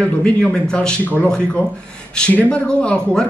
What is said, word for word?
el dominio mental psicológico. Sin embargo, al jugar